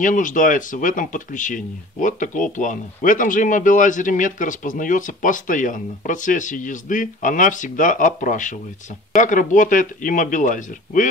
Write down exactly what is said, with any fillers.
не нуждается в этом подключении. Вот такого плана. В этом же иммобилайзере метка распознается постоянно. В процессе езды она всегда опрашивается. Как работает иммобилайзер? Вы